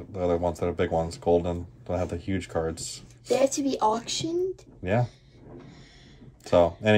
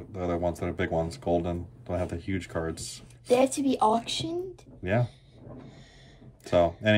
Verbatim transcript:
The other ones that are big ones, golden, don't have the huge cards. They have to be auctioned? Yeah. So, anyway.